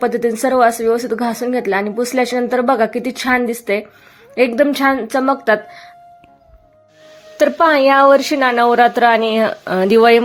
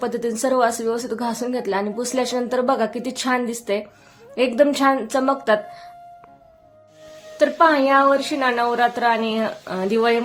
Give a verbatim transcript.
पद्धतीने सर्व असं व्यवस्थित घासून घेतलं आणि पुसल्याच्या नंतर बघा किती छान दिसते, एकदम छान चमकतात. तर पहा, या वर्षी ना नवरात्र आणि दिवाळी